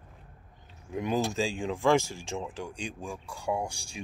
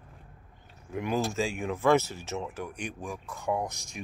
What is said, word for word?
remove that university joint, though, it will cost you